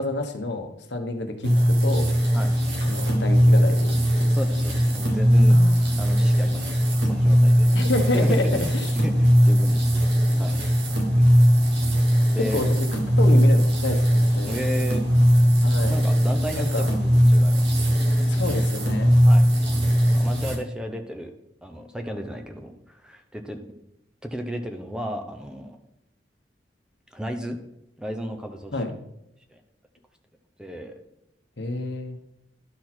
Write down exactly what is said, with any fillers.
技なしのスタンディングでキックと、はい、打撃が大事。そうです。全然あの知識あります。その状態で。十分です。はい。で、格闘技見れるのしないですか？えー、なんか団体によっては違います。そうですよね。はい。アマチュアで試合出てる、あの最近は出てないけど、出て時々出てるのはあのライズ、ライズの下部組織の試合になったりとかしてるので。えー